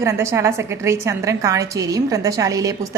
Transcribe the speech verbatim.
ഗ്രന്ഥശാല സെക്രട്ടറി ചന്ദ്രൻ കാണിച്ചേരിയും ഗ്രന്ഥശാലയിലെ പുസ്തക